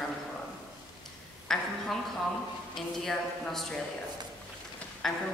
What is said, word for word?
I'm from Hong Kong, India, and Australia. I'm from